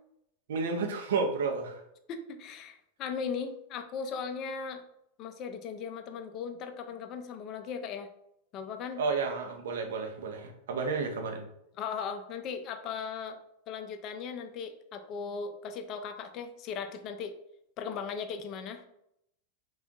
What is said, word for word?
Minimal tuh ngobrol. Anu ini, aku soalnya masih ada janji sama temanku. Ntar kapan-kapan sambung lagi ya kak ya. Gak apa kan? Oh ya, boleh, boleh, boleh. Kabarin aja, kabarin. Oh, oh, oh. Nanti apa kelanjutannya nanti aku kasih tahu kakak deh, si Radit nanti perkembangannya kayak gimana.